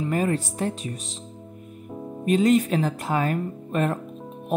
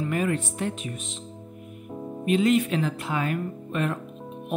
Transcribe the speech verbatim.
marriage status. We live in a time where